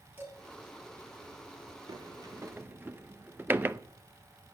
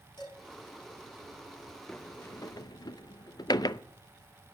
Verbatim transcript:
(no speech)